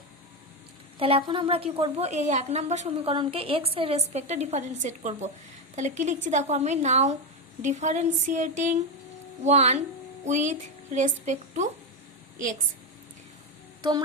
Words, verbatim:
তাহলে এখন আমরা কি করব, এই এক নম্বর সমীকরণকে এক্স এর রেসপেক্টে ডিফারেন্সিয়েট করব। তাহলে কি লিখছি দেখো আমি, নাও differentiating one with respect to x.